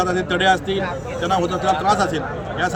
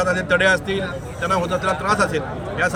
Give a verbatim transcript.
आणि तडे असतील त्यांना होत असलेला त्रास असेल या